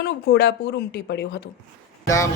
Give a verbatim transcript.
ઘોડાપૂર ઉમટી પડ્યું હતું।